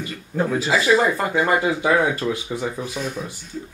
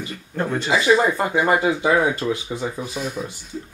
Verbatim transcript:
No, we just... Actually, wait, fuck, they might donate to us because they feel sorry for us.